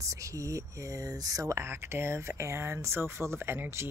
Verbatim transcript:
He is so active and so full of energy.